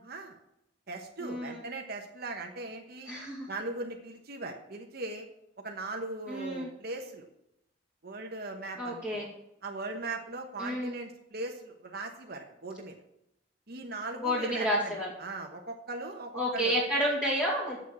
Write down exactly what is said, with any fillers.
ఆ! టెస్టు. హ్మ్. వెంటనే టెస్ట్ లాగా. అంటే ఏంటి, నలుగురిని పిలిచేవారు. పిలిచి ఒక నాలుగు హ్మ్. ప్లేసులు వరల్డ్ మ్యాప్ ఓకే. అనుకో, ఆ వరల్డ్ మ్యాప్‌లో హ్మ్. కాంటినెంట్స్ ప్లేసులు రాసేవారు బోర్డ్ మీద. ఈ నాలుగు బోర్డ్ మీరు మీద వెతకండి. రాసేవాళ్ళు. ఆ! ఒక్కొక్కళ్ళు ఓకే. ఒక్కొక్కళ్ళు ఎక్కడుంటాయో